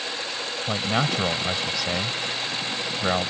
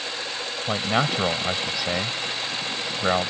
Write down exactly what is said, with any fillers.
Quite natural, I should say, growled